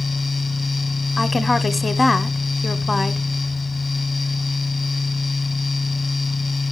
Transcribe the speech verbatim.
"I can hardly say that," he replied.